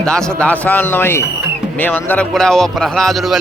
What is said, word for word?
దాస దాసాలనమై మేమందరం కూడా ఓ ప్రహ్లాదుడు